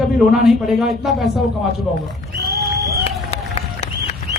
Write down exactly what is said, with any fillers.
कभी रोना नहीं पड़ेगा, इतना पैसा वो कमा चुका होगा।